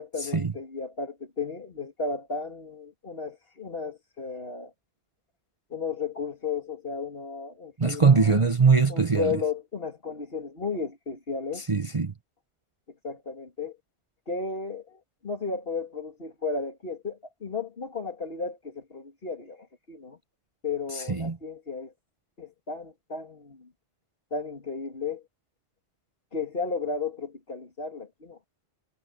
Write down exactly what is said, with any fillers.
Sí, Exactamente, y aparte tenía, necesitaba tan unas, unas, eh, unos recursos, o sea, uno, un unas clima, condiciones muy un especiales. suelo, unas condiciones muy especiales, Sí, sí. exactamente, que no se iba a poder producir fuera de aquí, espe- y no, no con la calidad que se producía, digamos, aquí, ¿no? Pero la Sí, ciencia es, es tan, tan, tan increíble que se ha logrado tropicalizarla aquí, ¿no?